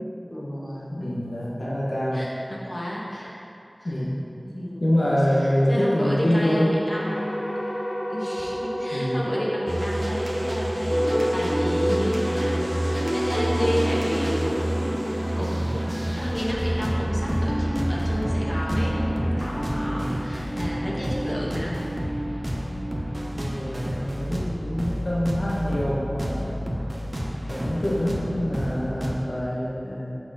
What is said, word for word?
Ừ, ừ, là khá là cao. nóng quá. Ừ. Nhưng Ừm, mà Thế lúc mà hôm bữa đi tuyết coi ở Việt rơi. Nam, hôm Ừ. bữa đi coi Việt Nam thấy ờ, thấy sâu tay gì mà thấy hên đi, tại vì cũng ờ, nghe nói Việt Nam cũng sắp tổ chức ở trong Sài Gòn ấy, họ à, đánh giá chất lượng nữa. Rồi cũng quyết tâm khá nhiều mà, cũng tự là bài